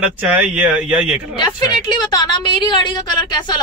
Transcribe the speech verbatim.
अच्छा है ये या ये कलर? डेफिनेटली बताना मेरी गाड़ी का कलर कैसा